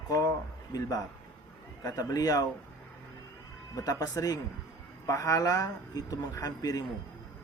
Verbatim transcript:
ko bilbab. Kata beliau, betapa sering pahala itu menghampirimu